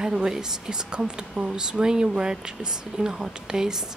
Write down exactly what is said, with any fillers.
Sideways is comfortable when you wear it in hot days.